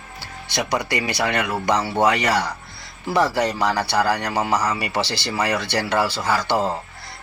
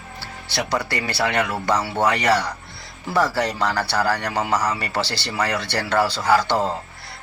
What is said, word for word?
seperti misalnya lubang buaya. Bagaimana caranya memahami posisi Mayor Jenderal Soeharto